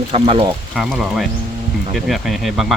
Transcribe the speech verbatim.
ทำมาหลอกทำมาหลอกไว้เก็บเวียกให้ให้บาง